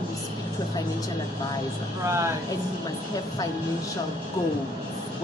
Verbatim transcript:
to speak to a financial advisor. Right. And he must have financial goals.